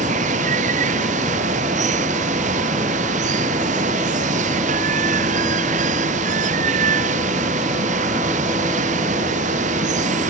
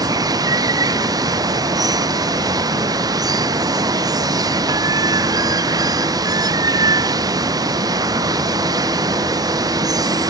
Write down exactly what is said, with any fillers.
(no speech)